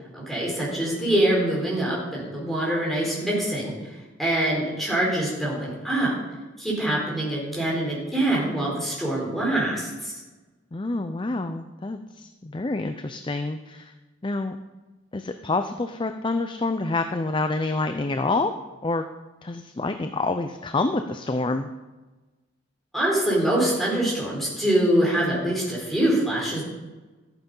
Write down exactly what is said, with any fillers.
okay, such as the air moving up and the water and ice mixing and charges building up, keep happening again and again while the storm lasts. Oh, wow. That's very interesting. Now, is it possible for a thunderstorm to happen without any lightning at all? Or does lightning always come with the storm? Honestly, most thunderstorms do have at least a few flashes